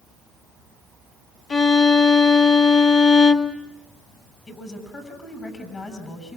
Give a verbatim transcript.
It was a perfectly recognizable human.